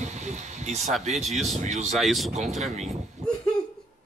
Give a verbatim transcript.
E saber disso e usar isso contra mim.